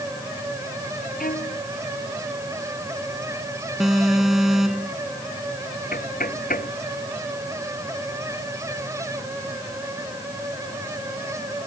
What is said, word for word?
(no speech)